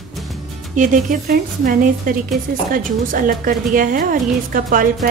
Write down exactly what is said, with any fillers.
ये देखिए फ्रेंड्स, मैंने इस तरीके से इसका जूस अलग कर दिया है और ये इसका पल्प है।